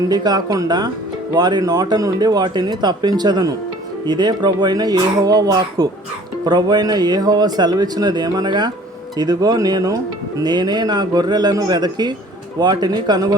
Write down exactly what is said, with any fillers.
ఉండి కాకుండా వారి నోట నుండి వాటిని తప్పించదను. ఇదే ప్రభు అయిన యెహోవా వాక్కు. ప్రభు అయిన యెహోవా సెలవిచ్చినది ఏమనగా, ఇదిగో నేను నేనే నా గొర్రెలను వెదకి వాటిని కనుగొ